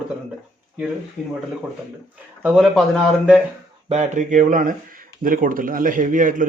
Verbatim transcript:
കൊടുത്തിട്ടുണ്ട്, ഈ ഒരു ഇൻവെർട്ടറിൽ കൊടുത്തിട്ടുണ്ട്. അതുപോലെ പതിനാറിൻ്റെ ബാറ്ററി കേബിളാണ് ഇതിൽ കൊടുത്തിട്ടുള്ളത്. നല്ല ഹെവി ആയിട്ടുള്ള